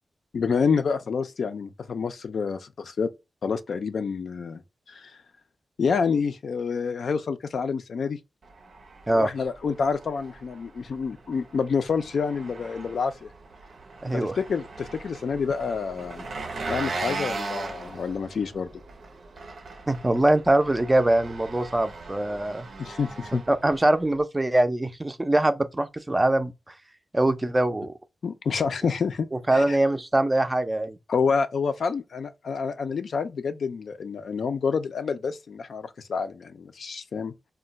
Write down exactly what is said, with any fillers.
بما ان بقى خلاص يعني منتخب مصر في التصفيات خلاص تقريبا، آه، يعني آه، هيوصل كاس العالم السنه دي. اه. واحنا بقى وانت عارف طبعا احنا م- م- ما بنوصلش يعني الا ب- إلا بالعافيه. ايوه. فتفتكر تفتكر السنه دي بقى نعمل حاجه ولا ولا ما فيش برضه؟ والله انت عارف الاجابه، يعني الموضوع صعب. آه، انا مش عارف ان مصر يعني ليه حابه تروح كاس العالم قوي كده و... مش عارف. وفعلا هي مش هتعمل اي حاجه يعني. هو هو فعلا انا انا انا ليه مش عارف بجد ان ان ان هو مجرد الامل بس ان احنا نروح كاس العالم، يعني ما فيش فاهم.